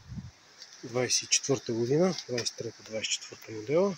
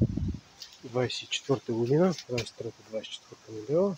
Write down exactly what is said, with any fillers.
двадесет четвърта година, двадесет трета двадесет четвърта модела.